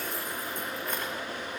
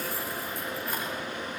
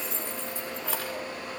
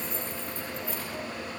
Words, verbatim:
(no speech)